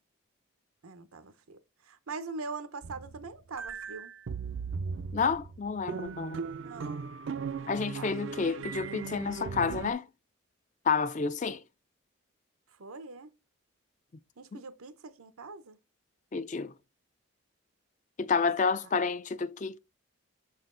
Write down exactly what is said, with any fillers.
É, não tava frio. Mas o meu ano passado também não tava frio. Não? Não lembro, não. Não. A gente fez o quê? Pediu pizza aí na sua casa, né? Tava frio, sim. Foi, é? A gente pediu pizza aqui em casa? Pediu. E tava até os parentes do que